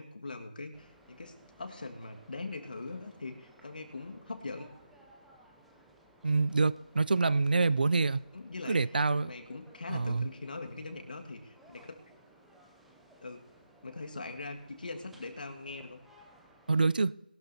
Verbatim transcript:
cũng là một cái những cái option mà đáng để thử đó, thì tao nghe cũng hấp dẫn. Ừ, được, nói chung là nếu mày muốn thì Với cứ lại để tao. mày cũng khá là tự Ờ, tin khi nói về cái nhóm nhạc đó, thì mày có ừ mày có thể soạn ra cái, cái danh sách để tao nghe được không? ờ, được chứ.